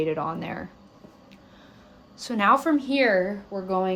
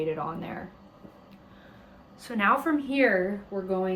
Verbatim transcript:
it on there. So now from here, we're going